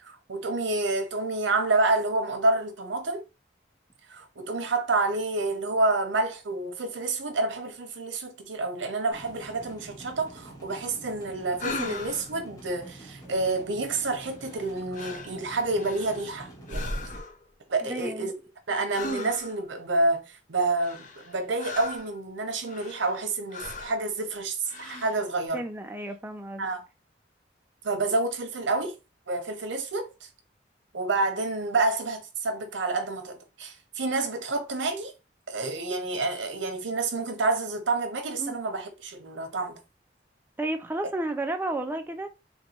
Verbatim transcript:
وتقومي تقومي عامله بقى اللي هو مقدار الطماطم، وتقومي حاطه عليه اللي هو ملح وفلفل اسود. انا بحب الفلفل الاسود كتير قوي لان انا بحب الحاجات المشطشطه، وبحس ان الفلفل الاسود آه، بيكسر حته ان الحاجه يبقى ليها ريحه. ب- ايوه. انا أنا من الناس اللي ب... ب... ب... بتضايق قوي من ان انا اشم ريحه او احس ان في حاجه زفره، ش- حاجه صغيره. سنة، ايوه فاهمة قصدك. آه، فبزود فلفل قوي، فلفل اسود، وبعدين بقى اسيبها تتسبك على قد ما تقدر. في ناس بتحط ماجي، آه، يعني آه، يعني في ناس ممكن تعزز الطعم بماجي، بس انا مم. ما بحبش الطعم ده. طيب خلاص انا هجربها والله كده.